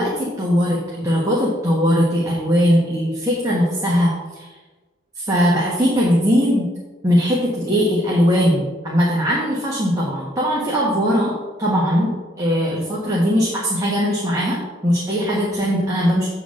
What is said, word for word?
دلوقتي اتطورت الدرجات، اتطورت الالوان، الفكره نفسها، فبقى في تجديد من حته الايه الالوان عامه عن الفاشن. طبعا طبعا في افوره طبعا، آه، الفتره دي مش احسن حاجه، انا مش معاها، مش اي حاجه ترند انا بمشي